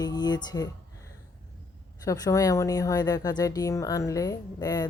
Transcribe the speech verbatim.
গিয়েছে। সবসময় এমনই হয়, দেখা যায় ডিম আনলে